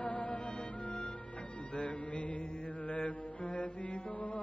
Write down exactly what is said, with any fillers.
de mí le he pedido